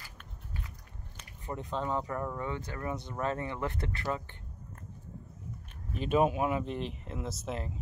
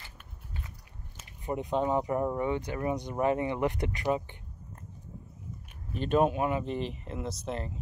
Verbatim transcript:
forty-five mile per hour roads. Everyone's riding a lifted truck. You don't want to be in this thing.